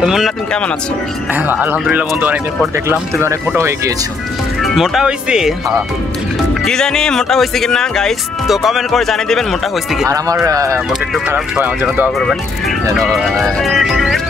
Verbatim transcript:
মুন্না তুমি কেমন আছো? আলহামদুলিল্লাহ বন্ধু, অনেকদিন পর দেখলাম তুমি অনেক মোটা হয়ে গিয়েছো। মোটা হয়েছি? হ্যাঁ। কি জানি মোটা হয়েছে কিনা গাইস, তো কমেন্ট করে জানিয়ে দেবেন মোটা হয়েছে কি। আর আমার মোটা একটু খারাপ, আমার জন্য দোয়া করবেন যেন